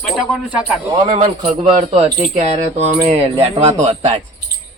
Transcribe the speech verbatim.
બટાકાનું શાક ખાધું અમે મને ખબર તો હતી કે અરે તો અમે લેટવા તો હતા જ